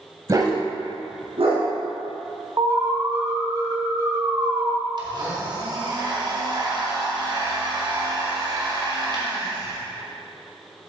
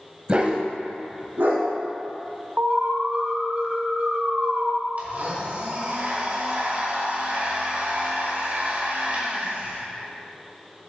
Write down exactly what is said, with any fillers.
(no speech)